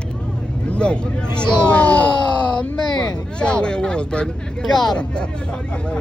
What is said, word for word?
Low. Oh, man. Show where it was, buddy. Got him.